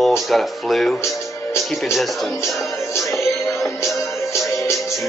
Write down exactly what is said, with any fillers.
Bull's got a flu. Keep your distance.